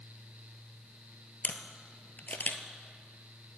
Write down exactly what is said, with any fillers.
(no speech)